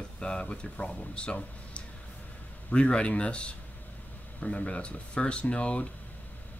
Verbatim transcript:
with, uh, with your problem. So rewriting this, remember that's the first node